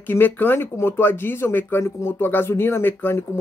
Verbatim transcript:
que mecânico, motor a diesel, mecânico, motor a gasolina, mecânico,